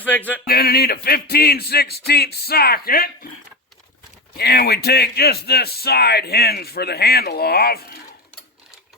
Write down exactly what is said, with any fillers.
fix it. Gonna need a fifteen sixteenths socket. And we take just this side hinge for the handle off.